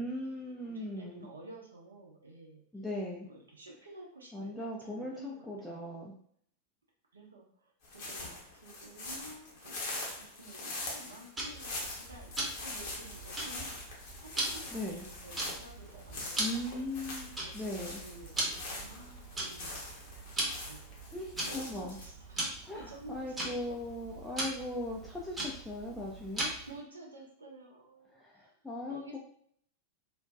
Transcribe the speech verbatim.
음. 요즘에는 어려서 예 네. 뭐 이렇게 쉽게 살 곳이 많지 완전 않잖아요. 보물창고죠. 그래서 그래서 가족이나 뭐 관광지나 이렇게 얘기를 하면 사실은 네. 잘 못 알아볼 때가 많거든요. 음. 네. 여기를 아 못 어머. 찾았어요. 못 찾았어요. 아이고, 아이고 찾으셨어요 나중에? 못 찾았어요. 거기 아이고.